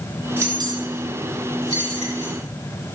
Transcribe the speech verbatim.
(no speech)